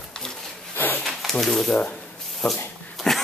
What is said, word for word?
I'm gonna do it with a, okay.